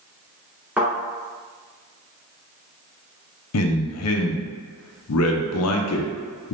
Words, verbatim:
Hin, hin. Red blanket.